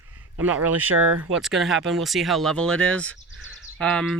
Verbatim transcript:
I'm not really sure what's going to happen. We'll see how level it is. Um,